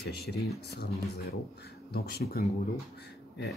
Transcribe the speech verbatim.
عشرين صغر من زيرو. دونك شنو كنقولوا؟